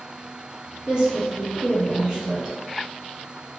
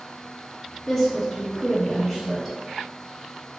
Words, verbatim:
This gift will be given to Ashford.